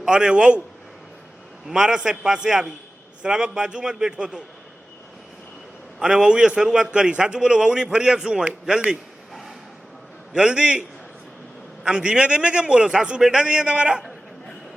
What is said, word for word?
અને વહુ મારા સાહેબ પાસે આવી. શ્રાવક બાજુમાં જ બેઠો હતો અને વહુએ શરૂઆત કરી. સાચું બોલો, વહુની ફરિયાદ શું હોય? જલ્દી જલ્દી, આમ ધીમે ધીમે કેમ બોલો? સાસુ બેઠા છે અહીંયા તમારા?